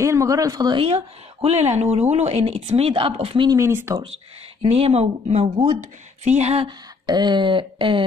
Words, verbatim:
ايه المجرة الفضائية؟ كل اللي هنقوله له ان it's made up of many many stars، ان هي موجود فيها آآ آآ